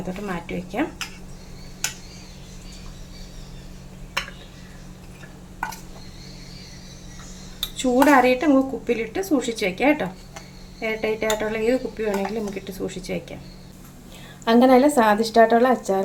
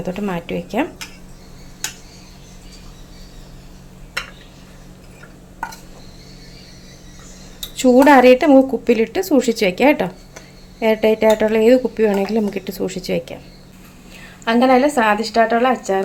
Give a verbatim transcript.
അതോട്ട് മാറ്റി വയ്ക്കാം. ചൂടാറിയിട്ട് നമുക്ക് കുപ്പിയിലിട്ട് സൂക്ഷിച്ച് വയ്ക്കാം കേട്ടോ. എയർ ടൈറ്റ് ആയിട്ടുള്ള ഏത് കുപ്പി വേണമെങ്കിലും നമുക്കിട്ട് സൂക്ഷിച്ച് വയ്ക്കാം. അങ്ങനെ നല്ല സ്വാദിഷ്ടമായിട്ടുള്ള അച്ചാർ